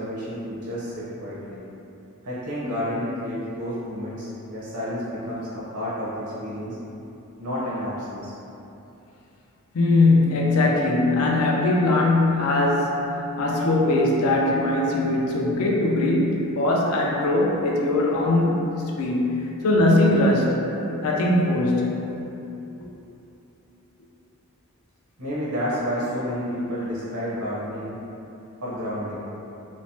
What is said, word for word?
observation to just sit quietly. I think gardening creates those moments where silence becomes a part of the experience, not an absence. Hmm, exactly. And every plant has a slow pace that reminds you it's okay to breathe, pause, and grow with your own speed. So nothing rushed, nothing forced. Maybe that's why so many people describe gardening or grounding.